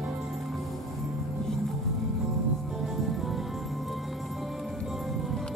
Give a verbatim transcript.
(no speech)